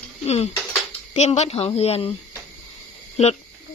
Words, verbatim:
อืมเต็มเบิดของเฮือนรถ